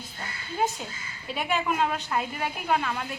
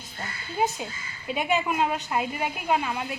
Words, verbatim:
ঠিক আছে, এটাকে এখন আবার সাইডে রাখি, কারণ আমাদের